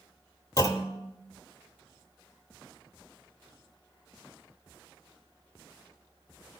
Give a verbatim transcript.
(no speech)